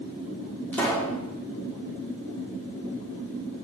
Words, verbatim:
(no speech)